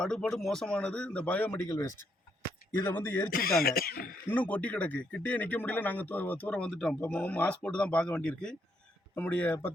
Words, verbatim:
படுபடு மோசமானது இந்த biomedical waste. இதை வந்து எரிச்சிருக்காங்க, இன்னும் கொட்டி கிடக்கு. கிட்டே நிற்க முடியல, நாங்கள் தூ தூரம் வந்துட்டோம். இப்போ மாஸ்க் போட்டு தான் பார்க்க வேண்டியிருக்கு. நம்முடைய